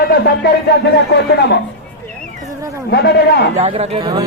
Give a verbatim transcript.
సత్కరించాల్సిన కోరుతున్నాము. మొదటగా